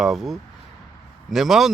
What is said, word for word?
Нема